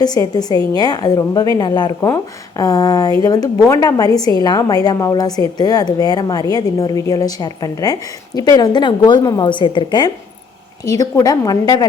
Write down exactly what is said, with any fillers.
சேர்த்து செய்யுங்க, அது ரொம்பவே நல்லாயிருக்கும். இதை வந்து போண்டா மாதிரி செய்யலாம், மைதா மாவுலாம் சேர்த்து, அது வேறு மாதிரி, அது இன்னொரு வீடியோவில் ஷேர் பண்ணுறேன். இப்போ இதில் வந்து நான் கோதுமை மாவு சேர்த்துருக்கேன். இது கூட மண்டை